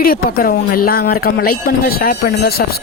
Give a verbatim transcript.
video பார்க்குறவங்க எல்லாம் மறக்காம லைக் பண்ணுங்க, ஷேர் பண்ணுங்க, சப்ஸ்கிரைப்